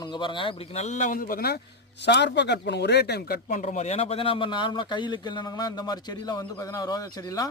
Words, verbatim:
இங்கே பாருங்கள் இப்படி நல்லா வந்து பார்த்தீங்கன்னா ஷார்ப்பாக கட் பண்ணும், ஒரே டைம் கட் பண்ணுற மாதிரி. ஏன்னா பார்த்தீங்கன்னா நம்ம நார்மலாக கையில் கிள்ளணுங்கன்னா இந்த மாதிரி செடியெலாம் வந்து பார்த்தீங்கன்னா ரோஜா செடியெலாம்